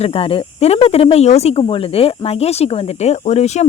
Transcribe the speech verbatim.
இருக்காரு. திரும்ப திரும்ப யோசிக்கும் பொழுது மகேஷுக்கு வந்துட்டு ஒரு விஷயம்